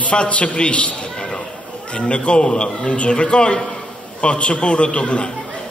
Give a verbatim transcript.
Faccia presto però, che Nicola non si raccoglie, posso pure tornare.